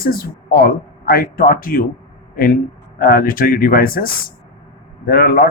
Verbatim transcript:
This is all I taught you in uh, literary devices. There are lots